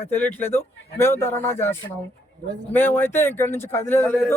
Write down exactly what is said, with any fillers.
తెలియట్లేదు. మేము ధర్నా చేస్తున్నాము. మేమైతే ఇక్కడి నుంచి కదిలేదు లేదు.